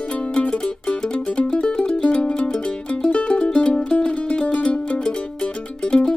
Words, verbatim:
(no speech)